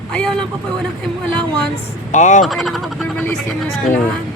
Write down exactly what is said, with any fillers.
Ayaw lang po po, wala kayong allowance. Ah. Okay lang observabilis yan ng eskwelahan.